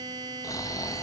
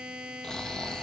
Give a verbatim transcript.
(no speech)